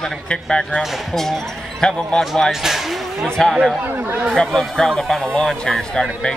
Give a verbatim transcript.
Let him kick back around the pool, have a Mudweiser. It was hot out. A couple of them crawled up on a lawn chair, started baking.